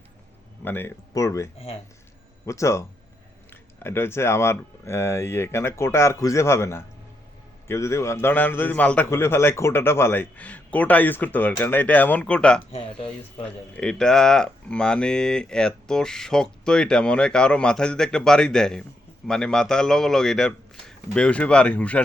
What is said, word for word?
মানে পড়বে, হ্যাঁ বুঝছো? এটা হচ্ছে আমার ইয়ে, কেন কোটা আর খুঁজে পাবে না কেউ। যদি ধরেন আমি যদি মালটা খুলে ফেলাই, কোটাটা ফালাই, কোটা ইউজ করতে পারে, কারণ এটা এমন কোটা, এটা মানে এত শক্ত, এটা মনে হয় কারো মাথায় যদি একটা বাড়ি দেয়, মানে মাথার লগে লগে এটা বেউসে বাড়ি হুঁশা